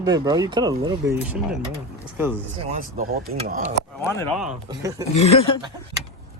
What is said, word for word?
Bit, bro, you cut a little bit. You shouldn't have known. It's because he wants the whole thing off. I want it off.